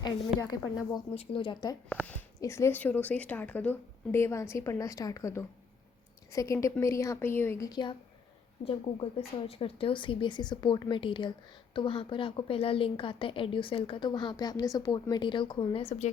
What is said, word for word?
And में जाके पढ़ना बहुत मुश्किल हो जाता है, इसलिए शुरू से ही स्टार्ट कर दो, डे वन से ही पढ़ना स्टार्ट कर दो। सेकेंड टिप मेरी यहाँ पे ये होएगी कि आप जब गूगल पे सर्च करते हो C B S E support material, तो वहाँ पर आपको पहला लिंक आता है एड्यूसेल का, तो वहाँ पे आपने सपोर्ट मटेरियल खोलना है, सब्जेक्ट